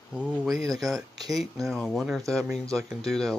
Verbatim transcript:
Oh wait, I got Kate now. I wonder if that means I can do that